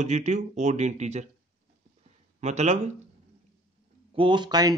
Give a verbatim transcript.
positive odd integer, मतलब कोस का